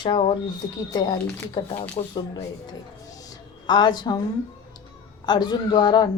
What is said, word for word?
और युद्ध की तैयारी की कथा को सुन रहे थे। आज हम अर्जुन द्वारा